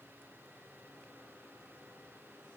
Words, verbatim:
(no speech)